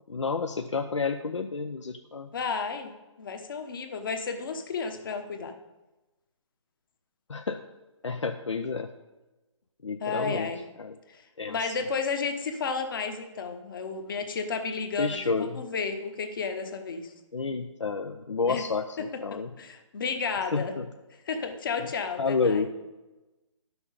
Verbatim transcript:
Não, vai ser pior pra ela e pro bebê, misericórdia. Vai, vai ser horrível. Vai ser duas crianças pra ela cuidar. É, pois é. Ai, Literalmente, ai. cara. Mas Tenso. depois a gente se fala mais, então. Eu, minha tia tá me ligando aqui, Fechou. vamos ver o que que é dessa vez. Eita, boa sorte então, hein? Obrigada. Tchau, tchau. Até mais. Falou.